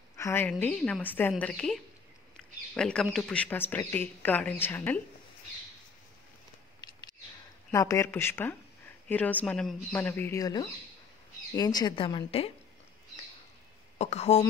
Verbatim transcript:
Hi అండి, నమస్తే అందరికీ. వెల్కమ్ టు పుష్పాస్ ప్రతి గార్డెన్ ఛానల్. నా పేరు పుష్ప. ఈరోజు మనం మన వీడియోలో ఏం చేద్దామంటే ఒక హోమ్